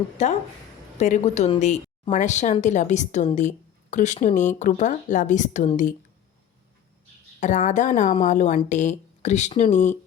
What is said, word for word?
అంత పెరుగుతుంది, మనశ్శాంతి లభిస్తుంది, కృష్ణుని కృప లభిస్తుంది. రాధానామాలు అంటే కృష్ణుని